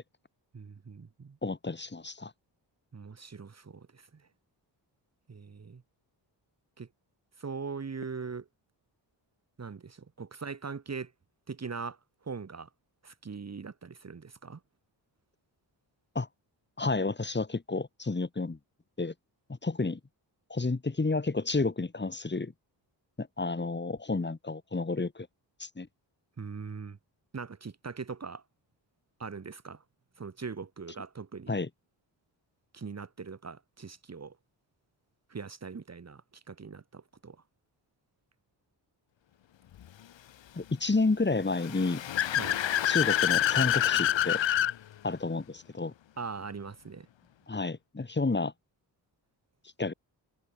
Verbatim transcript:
思ったりしました。面白そうですね。えー、けそういうなんでしょう、国際関係的な本が好きだったりするんですか？あ、はい、私は結構そういうのよく読んで、まあ特に個人的には結構中国に関するなあの本なんかをこの頃よく読んでますね。うーん。なんかきっかけとかあるんですか？その中国が特にはい。気になってるとか、知識を増やしたいみたいなきっかけになったことは。いちねんぐらい前にはい。中国の三国志ってあると思うんですけど、ああ、ありますね。はい。なんかひょんなきっかけ